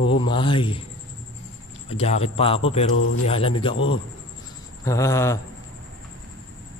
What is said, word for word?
Oh my. Jacket pa ako pero nilalamig ako. Haha.